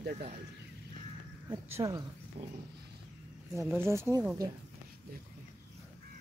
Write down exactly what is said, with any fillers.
डाल दिया। अच्छा, जबरदस्त नहीं हो गया। देखो